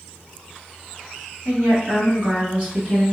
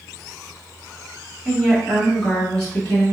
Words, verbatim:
And yet Ermengarde was beginning